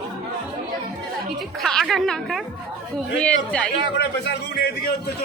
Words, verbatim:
কিছু খাক আর না খাক ঘুমিয়ে যাই।